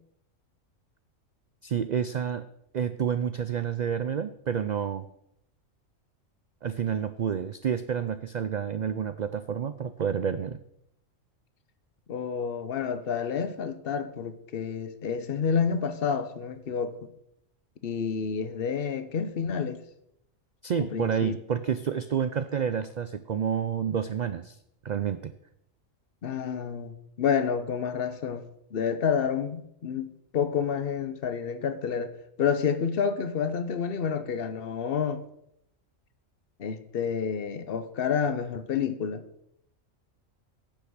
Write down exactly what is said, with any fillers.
Sí, esa eh, tuve muchas ganas de vérmela, pero no, al final no pude. Estoy esperando a que salga en alguna plataforma para poder vérmela. O bueno, tal vez faltar porque ese es del año pasado, si no me equivoco. Y es de, ¿qué? Finales Sí, o por ahí, principios. porque estu- estuvo en cartelera hasta hace como dos semanas, realmente. Ah, bueno, con más razón. Debe tardar un, un poco más en salir en cartelera. Pero sí he escuchado que fue bastante bueno y bueno, que ganó este Oscar a mejor película.